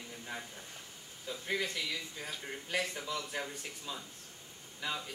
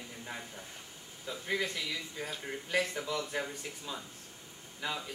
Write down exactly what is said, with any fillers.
in Natra. So previously you used to have to replace the bulbs every six months. Now